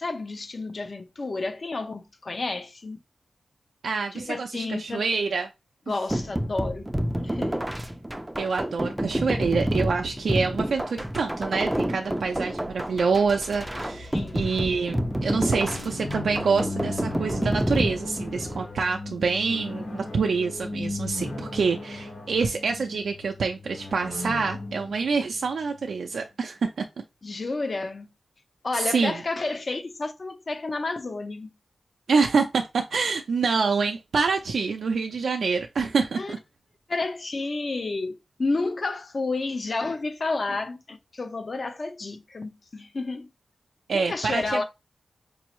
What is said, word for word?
sabe, destino de aventura? Tem algum que tu conhece? Ah, tipo você assim, gosta de cachoeira? Gosto, adoro. Eu adoro cachoeira. Eu acho que é uma aventura e tanto, né? Tem cada paisagem maravilhosa. E eu não sei se você também gosta dessa coisa da natureza, assim, desse contato bem natureza mesmo, assim, porque esse, essa dica que eu tenho pra te passar é uma imersão na natureza. Jura? Olha, pra Sim. ficar perfeito, só se tu me disser que é na Amazônia. Não, em Paraty, no Rio de Janeiro. Paraty! Nunca fui, já ouvi falar, que eu vou adorar essa dica. Tem É, cachoeira Paraty é lá?